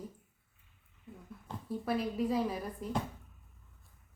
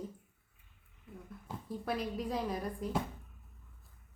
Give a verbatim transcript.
ही पण एक डिझायनरच आहे.